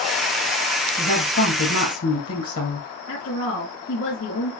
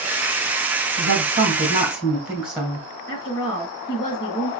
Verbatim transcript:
Is that a stunt? Did not seem to think so. After all, he was the only